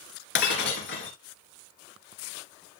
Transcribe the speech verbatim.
(no speech)